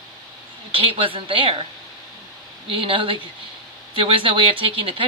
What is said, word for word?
Kate wasn't there. You know, like, there was no way of taking the picture.